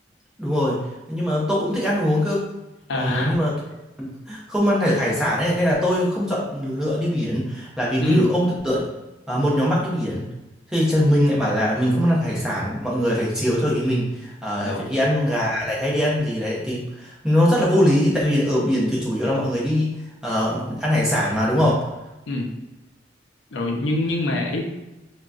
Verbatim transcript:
Đúng rồi, nhưng mà tôi cũng thích ăn uống cơ. À, nhưng À, mà không ăn hải hải sản ấy, hay là tôi không chọn lựa đi biển là vì ví dụ ừm, ông tưởng tượng à, một nhóm bạn đi biển thì Trần mình lại bảo là mình không ăn hải sản, mọi người phải chiều theo ý mình, à, phải rồi, đi ăn gà lại hay đi ăn gì đấy thì nó rất là vô lý, tại vì ở biển thì chủ yếu là mọi người đi ờ, ăn hải sản mà đúng không? ừm, rồi nhưng nhưng mà ấy,